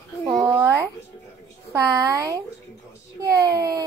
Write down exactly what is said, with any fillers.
four, five, yay!